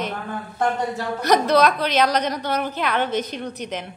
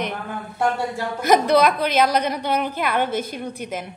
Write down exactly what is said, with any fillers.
দোয়া করি আল্লাহ যেন তোমার মুখে আরো বেশি রুচি দেন।